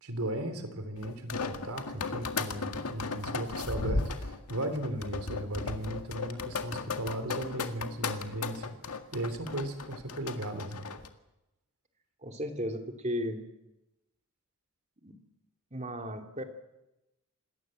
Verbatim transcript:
de doença proveniente do contato com esgoto céu aberto vai diminuir, ou seja, vai diminuir também na questão hospitalar os atendimentos de emergência. E aí são coisas que estão sempre ligadas. Com certeza, porque uma